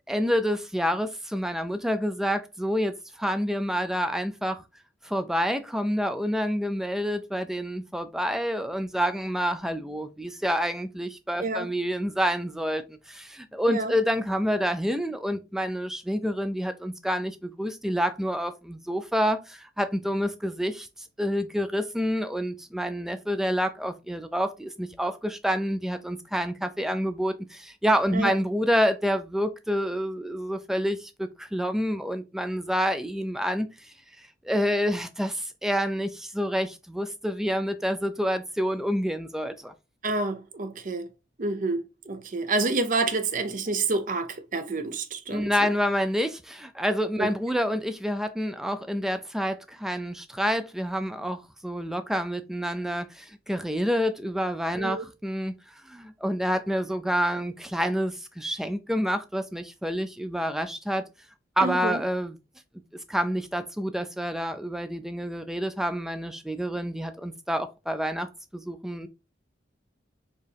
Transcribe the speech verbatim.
Ende des Jahres zu meiner Mutter gesagt: „So, jetzt fahren wir mal da einfach vorbei, kommen da unangemeldet bei denen vorbei und sagen mal hallo“, wie's ja eigentlich bei Ja. Familien sein sollten. Und, Ja. äh, dann kamen wir dahin und meine Schwägerin, die hat uns gar nicht begrüßt, die lag nur auf'm Sofa, hat 'n dummes Gesicht, äh, gerissen und mein Neffe, der lag auf ihr drauf, die ist nicht aufgestanden, die hat uns keinen Kaffee angeboten. Ja, und Mhm. mein Bruder, der wirkte, äh, so völlig beklommen und man sah ihm an, äh, dass er nicht so recht wusste, wie er mit der Situation umgehen sollte. Ah, okay. Mhm. Okay. Also, ihr wart letztendlich nicht so arg erwünscht dann Nein, so? waren wir nicht. Also, mein Okay. Bruder und ich, wir hatten auch in der Zeit keinen Streit. Wir haben auch so locker miteinander geredet über Mhm. Weihnachten und er hat mir sogar 'n kleines Geschenk gemacht, was mich völlig überrascht hat. Mhm. Aber, äh, es kam nicht dazu, dass wir da über die Dinge geredet haben. Meine Schwägerin, die hat uns da auch bei Weihnachtsbesuchen